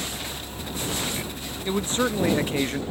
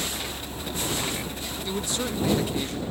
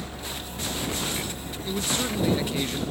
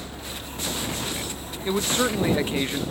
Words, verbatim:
It would certainly occasion